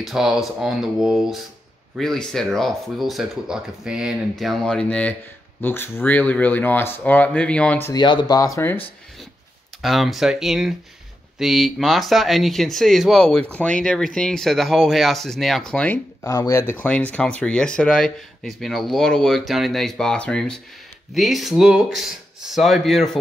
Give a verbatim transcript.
tiles on the walls, really set it off. We've also put like a fan and downlight in there. Looks really, really nice. All right, moving on to the other bathrooms. Um, so in the master, and you can see as well, we've cleaned everything. So the whole house is now clean. Uh, we had the cleaners come through yesterday. There's been a lot of work done in these bathrooms. This looks so beautiful.